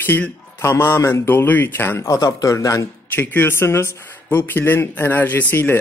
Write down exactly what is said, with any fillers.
pil tamamen doluyken adaptörden çekiyorsunuz. Bu pilin enerjisiyle